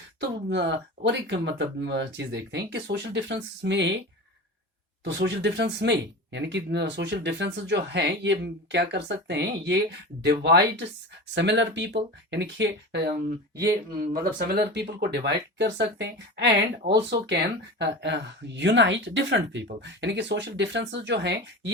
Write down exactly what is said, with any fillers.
तो और एक मतलब चीज देखते हैं कि सोशल डिफरेंस में, तो सोशल डिफरेंस में यानी कि सोशल डिफरेंसेस जो हैं ये क्या कर सकते हैं, ये डिवाइड सिमिलर पीपल, यानी कि ये मतलब सिमिलर पीपल को डिवाइड कर सकते हैं and also can unite different people, यानी कि सोशल डिफरेंसेस जो हैं ये